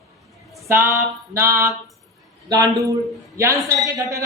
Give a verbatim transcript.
साप, नाग, गांडूळ यांसारखे घटक